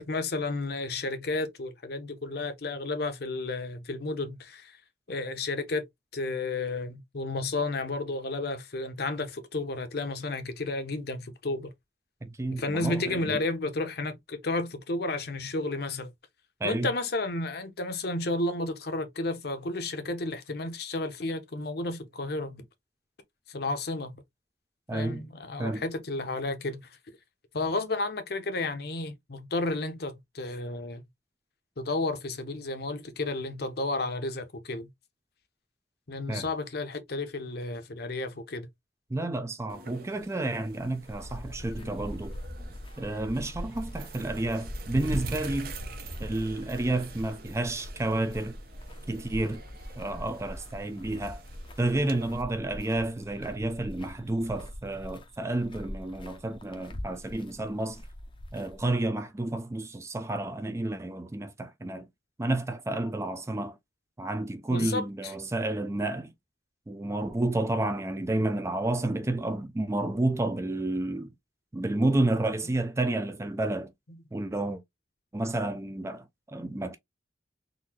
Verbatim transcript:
مثلا الشركات والحاجات دي كلها هتلاقي أغلبها في ال- في المدن. آه، الشركات آه، والمصانع برضو أغلبها في، أنت عندك في أكتوبر هتلاقي مصانع كتيرة جدا في أكتوبر. اكيد فالناس المناطق بتيجي من دي. الأرياف بتروح هناك تقعد في أكتوبر عشان الشغل مثلا. وأنت ايوه. مثلا أنت مثلا إن شاء الله لما تتخرج كده، فكل الشركات اللي احتمال تشتغل فيها تكون موجودة في القاهرة، في العاصمة. ايوه. فاهم؟ أو فاهم. الحتت اللي حواليها كده. فغصب عنك كده كده يعني إيه، مضطر إن أنت ت- تدور في سبيل زي ما قلت كده، اللي أنت تدور على رزقك وكده. لأن فاهم. صعب تلاقي الحتة دي في ال- في الأرياف وكده. لا لا صعب، وكده كده يعني انا كصاحب شركة برضو آه، مش هروح افتح في الارياف. بالنسبة لي الارياف ما فيهاش كوادر كتير آه، اقدر استعين بيها. ده غير ان بعض الارياف زي الارياف المحذوفة في في قلب م- م- لو خدنا على سبيل المثال مصر، آه، قرية محذوفة في نص الصحراء، انا ايه اللي هيوديني افتح هناك؟ ما نفتح في قلب العاصمة وعندي كل بالظبط. وسائل النقل ومربوطة طبعا. يعني دايما العواصم بتبقى مربوطة بال... بالمدن الرئيسية التانية اللي في البلد. ولو مثلا بقى